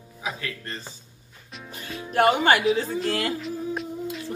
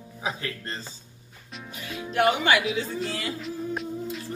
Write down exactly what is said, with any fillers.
I hate this. Y'all, we might do this again.